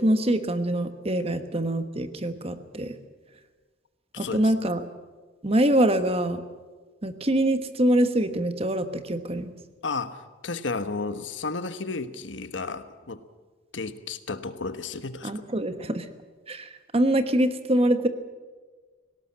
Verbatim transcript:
楽しい感じの映画やったなっていう記憶あって、あとそうですね。なんか、前原が、なんか霧に包まれすぎてめっちゃ笑った記憶あります。ああ、確かあの、真田広之が持ってきたところですよね、確あ、か。そうです、そうです。あんな霧包まれて